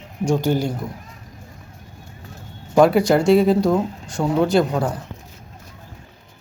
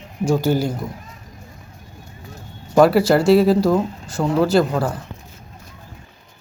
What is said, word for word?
জ্যোতির্লিঙ্গ। পার্কের চারিদিকে কিন্তু সৌন্দর্যে ভরা।